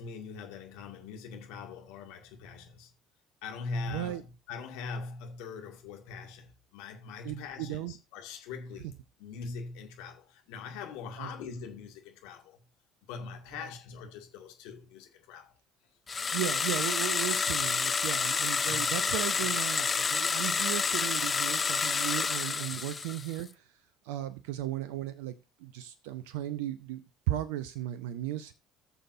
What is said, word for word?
Me and you have that in common. Music and travel are my two passions. I don't have Right. I don't have a third or fourth passion. My my You, you don't? passions are strictly music and travel. Now I have more hobbies than music and travel, but my passions are just those two, music and travel. Yeah, yeah, we're, we're, we're similar. Like, yeah, and, and, and that's what I do in my life. Okay? I'm here sitting with you, talking to you, and, and working here uh, because I want to, I want to, like, just, I'm trying to do progress in my, my music.